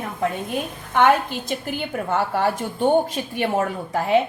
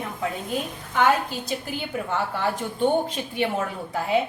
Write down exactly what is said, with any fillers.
हम पढ़ेंगे आय के चक्रीय प्रवाह का जो दो क्षेत्रीय मॉडल होता है